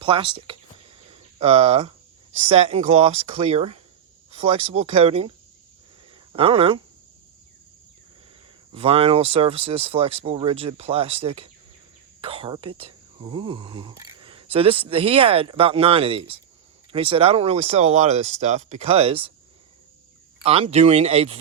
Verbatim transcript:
plastic. Uh, satin gloss clear, flexible coating. I don't know. Vinyl surfaces, flexible, rigid plastic, carpet. Ooh. So this, he had about nine of these. He said, I don't really sell a lot of this stuff because I'm doing a